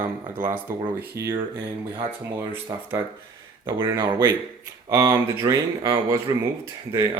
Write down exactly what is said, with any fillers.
um, a glass door over here, and we had some other stuff that that were in our way. Um, the drain uh, was removed. The